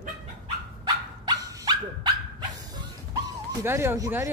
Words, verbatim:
기다려 기다려.